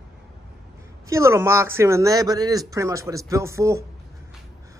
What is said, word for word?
A few little marks here and there, but it is pretty much what it's built for.